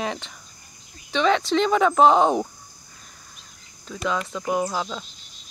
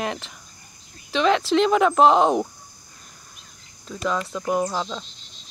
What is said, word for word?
Du willst lieber einen Bau. Du darfst den Bau haben.